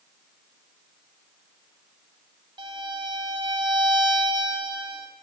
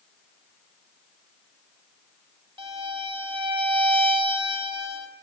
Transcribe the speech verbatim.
(no speech)